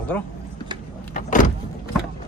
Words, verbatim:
Dobro.